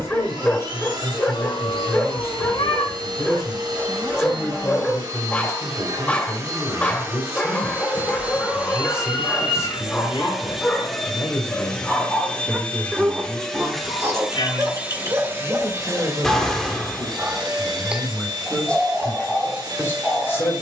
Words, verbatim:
Same question as connecting ground stations to business. Some thought that the most important thing to learn was civics, how citizens should work at. Others learned that it was the most practical, and didn't care about the education. I made my first picture. Said